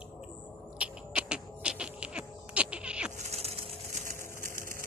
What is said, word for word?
(no speech)